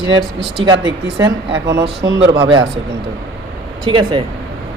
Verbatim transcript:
Sticker দেখতেছেন এখনো সুন্দরভাবে আছে কিন্তু, ঠিক আছে।